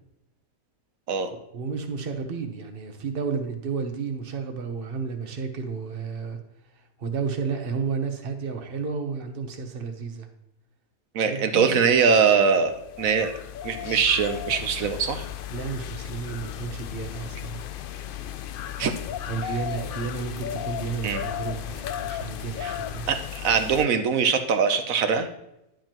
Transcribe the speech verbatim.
اه. ومش مشاغبين، يعني في دولة من الدول دي مشاغبة وعاملة مشاكل و... ودوشة، لا هم ناس هادية وحلوة وعندهم سياسة لذيذة. ما- انت قلت ان هي ان هي مش مش مش مسلمة صح؟ لا مش مسلمين، ما عندهمش ديانة أصلا، أو ديانة ديانة ممكن تكون ديانة مش مم. معروفة، مش عندنا احنا كده. عندهم يندومي يشطب على شطة حرام.